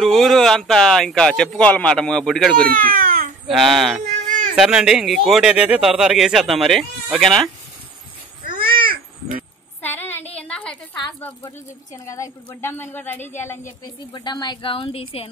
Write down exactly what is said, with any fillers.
ఊరు అంతా ఇంకా చెప్పుకోవాలన్నమాట బుడిగడు గురించి. సరేనండి, ఈ కోట్ ఏదైతే త్వర త్వరగా వేసేద్దాం మరి, ఓకేనా? సరేనండి, ఇందాక అయితే సాస్ బాబు బొట్లు చూపించాను కదా, ఇప్పుడు బుడ్డమ్మాయిని కూడా రెడీ చేయాలని చెప్పేసి బుడ్డమ్మాయి గౌన్ తీసాను.